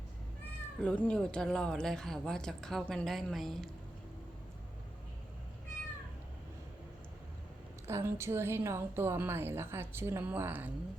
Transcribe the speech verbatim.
ลุ้นอยู่ตลอดเลยค่ะว่าจะเข้ากันได้ไหมตั้งชื่อให้น้องตัวใหม่แล้วค่ะชื่อน้ำหวาน